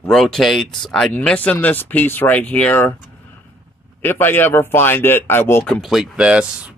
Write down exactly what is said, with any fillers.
rotates. I'm missing this piece right here. If I ever find it, I will complete this.